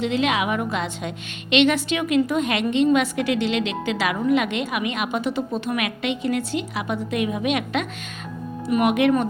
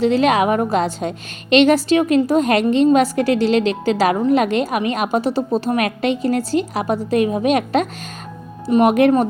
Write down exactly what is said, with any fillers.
দিলে আবারও গাছ হয়। এই গাছটিও কিন্তু হ্যাঙ্গিং বাস্কেটে দিলে দেখতে দারুণ লাগে। আমি আপাতত প্রথম একটাই কিনেছি, আপাতত এইভাবে একটা মগের মধ্যে